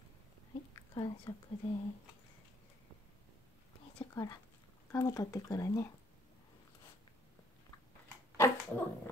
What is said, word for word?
はい、完食です。はい、じゃあこらガム取ってくるね。